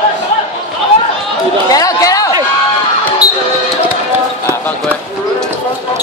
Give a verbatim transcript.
Get out, get out！ 啊，犯规。